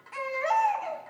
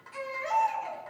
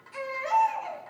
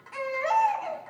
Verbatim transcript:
(no speech)